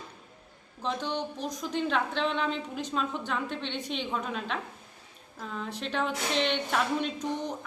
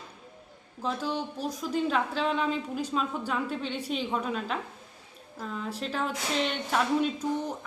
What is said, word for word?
গত পরশু দিন রাত্রেবেলা আমি পুলিশ মারফত জানতে পেরেছি এই ঘটনাটা। সেটা হচ্ছে চাঁদমণি টু